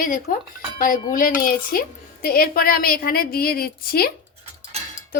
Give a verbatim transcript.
দেখুন মানে গুলে নিয়েছি। তো এরপরে আমি এখানে দিয়ে দিচ্ছি, তো